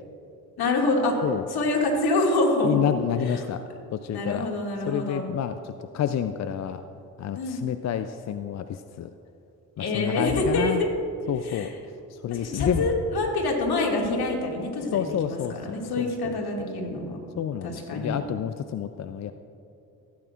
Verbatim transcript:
なるほど。あ、そういう活用に な, なりました、途中から。なるほどなるほど。それで、まあ、ちょっと歌人からはあの冷たい視線を浴びつつ、まあ、そんな感じかな。えー、そうそう。それです。シャツワンピだと前が開いたりね、閉じたりできますからね。そういう着方ができるのも。そうなんです。確かに。で、あともう一つ思ったのは、いや